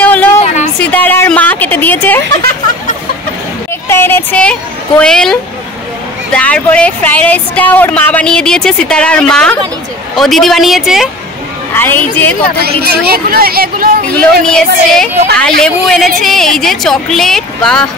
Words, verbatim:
হলো সীতারার মা কেটে দিয়েছে। একটা এনেছে কোয়েল, তারপরে ফ্রাইড রাইসটা ওর মা বানিয়ে দিয়েছে, সীতারার মা, ও দিদি বানিয়েছে। আর এই যে কত কিছু এগুলো এগুলো নিয়ে এসেছে, আর লেবু এনেছে, এই যে চকলেট, বাহ।